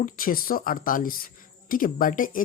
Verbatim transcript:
छः सौ अड़तालीस, ठीक है, बटे